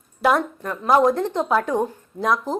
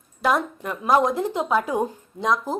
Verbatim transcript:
దా మా వదినతో పాటు నాకు